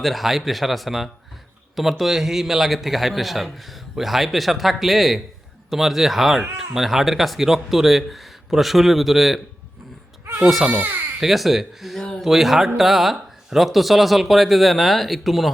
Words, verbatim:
আমাদের high pressure আছে না, তোমার তো এই মেলা আগের থেকে হাই প্রেশার, ওই হাই প্রেশার থাকলে তোমার যে হার্ট মানে হার্টের কাজ কি রক্তরে পুরো শরীরের ভিতরে পৌঁছানো, ঠিক আছে? তো ওই হার্টটা রক্ত চলাচল করাইতে যায় না, একটু মনে